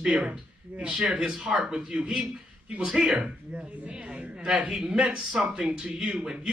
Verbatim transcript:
Spirit. Yeah. Yeah. He shared his heart with you. He, he was here. Yeah. Yeah. That he meant something to you, and you